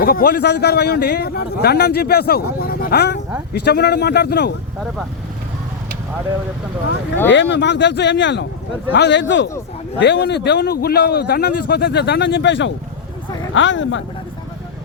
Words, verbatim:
ఒక పోలీస్ అధికారి అయి ఉండి దండం చెప్పేస్తావు, ఇష్టం ఉన్నాడు మాట్లాడుతున్నావు. ఏమి మాకు తెలుసు ఏం చేయాలి, మాకు తెలుసు. దేవుని దేవుని గుళ్ళో దండం తీసుకొస్తే దండం చింపేసినావు.